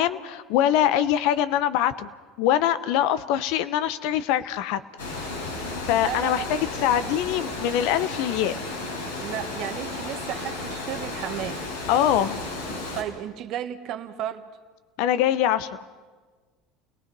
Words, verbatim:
ولا اي حاجه ان انا ابعته، وانا لا افقه شيء ان انا اشتري فرخه حتى. فانا محتاجه تساعديني من الالف للياء. لا يعني انت لسه هتشتري حمام؟ اه. طيب انت جايلك كام فرد؟ انا جايلي عشرة.